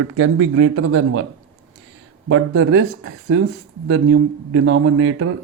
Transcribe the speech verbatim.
It can be greater than one. But the risk, since the new denominator